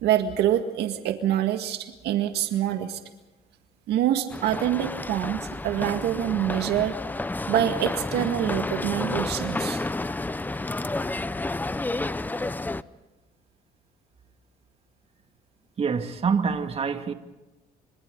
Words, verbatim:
where growth is acknowledged in its smallest, most authentic forms rather than measured by external recognitions. Yes, sometimes I feel